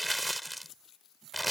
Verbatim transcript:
(no speech)